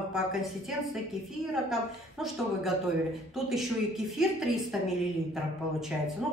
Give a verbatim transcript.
по консистенции кефира, там, ну что вы готовили. Тут еще и кефир триста миллилитров получается. Ну,